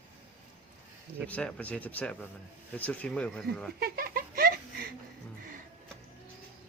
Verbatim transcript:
แซ่บๆประเทศแซ่บๆแบบมันเป็นซุปฝีมือเพิ่นว่า